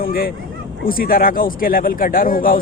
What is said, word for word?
होंगे, उसी तरह का उसके लेवल का डर होगा।